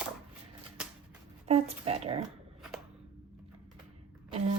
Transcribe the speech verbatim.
That's better. And